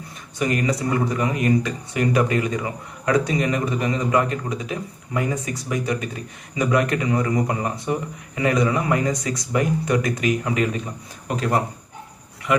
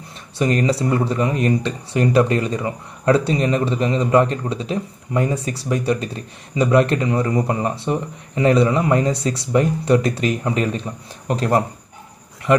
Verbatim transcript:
So இங்கே என்ன simple கொடுத்துருக்காங்க, இன்ட்டு. ஸோ இன்ட்டு அப்படி எழுதிடுறோம். அடுத்து இங்கே என்ன கொடுத்துருக்காங்க, இந்த ப்ராக்கெட் கொடுத்துட்டு minus six by thirty three இந்த ப்ராக்கெட் நம்ம ரிமூவ் பண்ணலாம். ஸோ என்ன எழுதலாம்னா minus six by thirty three அப்படி எழுதிக்கலாம். ஓகேவா?